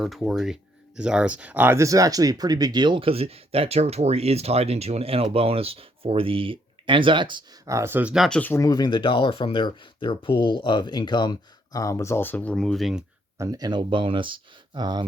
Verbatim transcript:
territory is ours. Uh, this is actually a pretty big deal because that territory is tied into an N O bonus for the Anzacs. Uh, so it's not just removing the dollar from their, their pool of income, um, but it's also removing an N O bonus. Um,